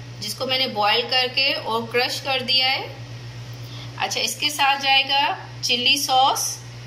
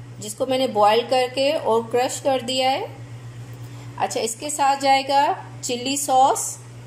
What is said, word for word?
जिसको मैंने बॉईल करके और क्रश कर दिया है। अच्छा, इसके साथ जाएगा चिल्ली सॉस,